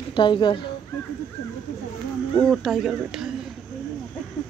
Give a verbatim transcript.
Tiger, वो tiger बैठा है।